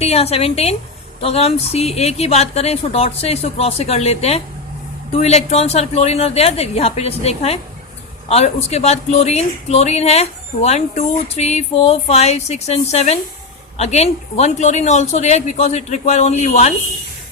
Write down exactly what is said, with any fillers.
Fifty यहाँ seventeen, तो अगर हम सी ए की बात करें इसको डॉट से, इसको क्रॉस से कर लेते हैं। टू इलेक्ट्रॉन्स आर क्लोरीन और देयर, यहाँ पे जैसे देखा है। और उसके बाद क्लोरीन, क्लोरीन है one two three four five six and seven. Again one chlorine also there because it require only one.